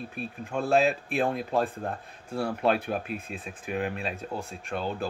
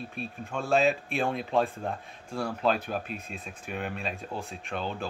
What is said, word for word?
P controller layout, it only applies to that. It doesn't apply to our P C S X two or emulator or Citra or